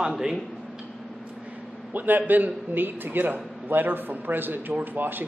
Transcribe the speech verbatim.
Wouldn't that have been neat to get a letter from President George Washington?